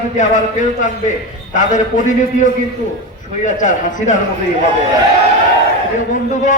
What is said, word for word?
আবার ফেরত আনবে, তাদের প্রতিনিধিও কিন্তু স্বৈরাচার হাসিনার মতোই হবে। বন্ধুগণ,